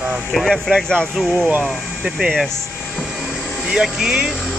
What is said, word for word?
Ele é flex azul ou T P S. E aqui